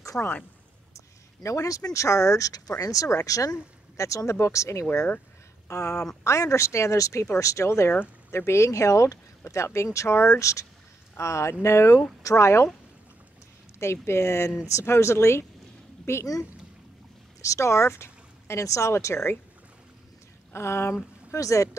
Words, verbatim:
crime. No one has been charged for insurrection. That's on the books anywhere. Um, I understand those people are still there. They're being held without being charged. Uh, no trial. They've been supposedly beaten, starved, and in solitary. Um, who's that?